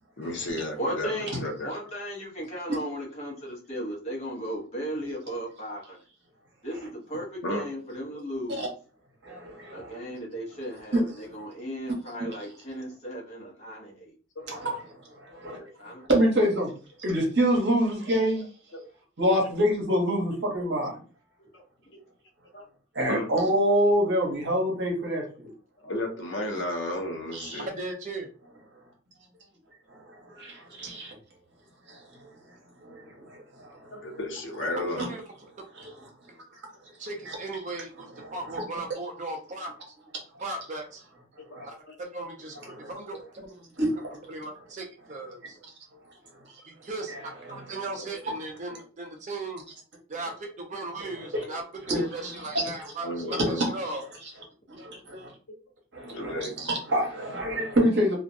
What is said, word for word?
Let me see. Uh, one thing, one thing you can count on when it comes to the Steelers, they're gonna go barely above five hundred. This is the perfect game for them to lose. A game that they shouldn't have, and they're gonna end probably like ten and seven or nine and eight. Let me tell you something. If the Steelers lose this game, Las Vegas will lose his fucking mind. And oh, they'll be hell to pay for that shit. I left the money line. I don't know shit. I did too. Get that shit right on. Tickets anyway, the department's not going doing prop, prop bets. I normally just, if I'm doing, I'm putting like a ticket because because everything else hit, and then, then then the team that I picked to win lose, and I picked at that shit like that, I just like that shit off. Let me tell you,